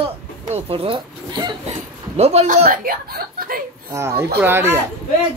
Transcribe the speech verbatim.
ఇప్పుడు ఆడియా